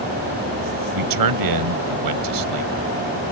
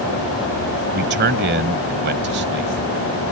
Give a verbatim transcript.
We turned in and went to sleep.